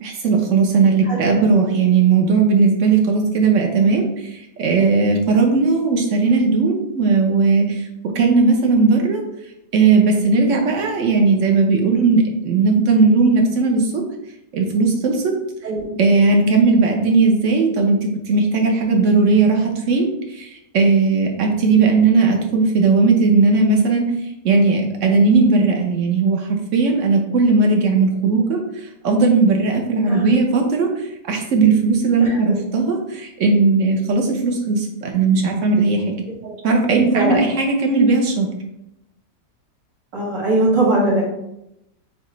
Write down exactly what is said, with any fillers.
باحس لأ خلاص أنا حلو. الاكتئاب راح، يعني الموضوع بالنسبة لي خلاص كده بقى تمام، آآ خرجنا واشترينا هدوم و و وكلنا مثلًا برّه، آآ بس نرجع بقى يعني زي ما بيقولوا ن نفضل نلوم نفسنا للصبح، الفلوس خلصت، أيوه. آآ هنكمّل بقى الدنيا إزاي، طَب أنتِ كنتِ محتاجة الحاجة الضرورية راحت فين، آآ أبتدي بقى إن أنا أدخل في دوّامة إن أنا مثلًا يعني أنانيني مبرّقة، يعني هو حرفيًا أنا كل ما أرجع من خروجة أفضل مبرّقة في العربية فاهماكِ. فترة، أحسب الفلوس اللي أنا صرفتها إن خلاص الفلوس خلصت، أنا مش عارفة أعمل أي حاجة، مش هاعرف أي أعمل أي فعلًا. حاجة أكمّل بيها الشهر. آه، أيوه طبعًا أنا